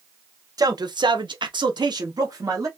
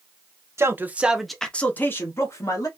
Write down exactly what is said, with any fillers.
Doubt of savage exultation broke from my lips.